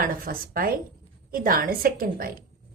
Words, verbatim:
ആണ് first pile, ഇതാണ് second pile.